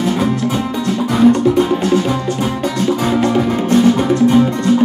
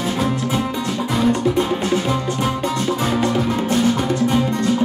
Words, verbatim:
(no speech)